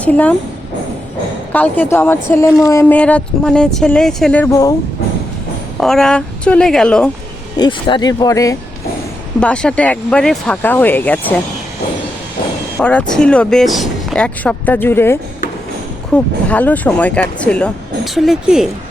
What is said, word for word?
ছিলাম কালকে তো আমার ছেলে মেয়েরা মানে ছেলে ছেলের বউ ওরা চলে গেল ইফতারির পরে। বাসাটা একবারে ফাঁকা হয়ে গেছে। ওরা ছিল বেশ এক সপ্তাহ জুড়ে, খুব ভালো সময় কাটছিল। আসলে কি